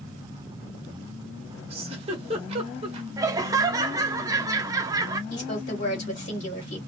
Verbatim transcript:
He spoke the words with singular feet.